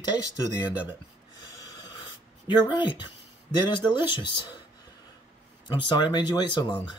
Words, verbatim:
taste to the end of it. You're right. Dinner's delicious. I'm sorry I made you wait so long.